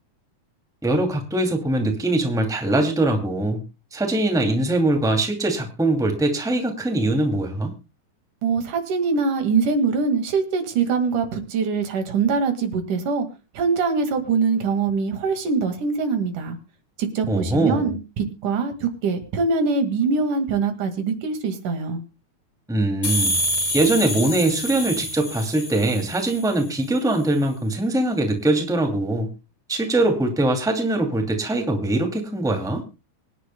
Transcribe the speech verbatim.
여러 각도에서 보면 느낌이 정말 달라지더라고. 사진이나 인쇄물과 실제 작품 볼 때 차이가 큰 이유는 뭐야? 어, 사진이나 인쇄물은 실제 질감과 붓질을 잘 전달하지 못해서 현장에서 보는 경험이 훨씬 더 생생합니다. 직접 오호. 보시면 빛과 두께, 표면의 미묘한 변화까지 느낄 수 있어요. 음. 예전에 모네의 수련을 직접 봤을 때 사진과는 비교도 안 될 만큼 생생하게 느껴지더라고. 실제로 볼 때와 사진으로 볼 때 차이가 왜 이렇게 큰 거야?